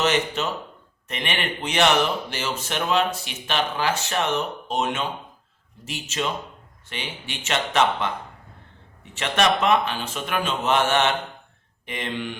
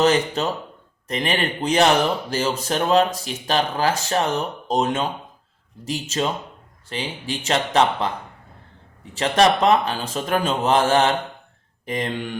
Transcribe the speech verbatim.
esto, tener el cuidado de observar si está rayado o no dicho, ¿sí? dicha tapa. Dicha tapa a nosotros nos va a dar eh,